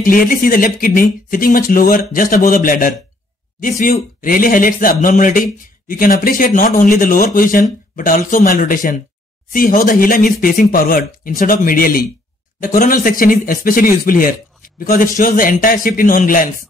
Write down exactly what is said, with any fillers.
clearly see the left kidney sitting much lower just above the bladder. This view really highlights the abnormality. You can appreciate not only the lower position but also malrotation. See how the hilum is facing forward instead of medially. The coronal section is especially useful here because it shows the entire shift in one glance.